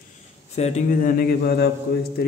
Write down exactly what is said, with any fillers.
setting में जाने के बाद आपको इस तरीके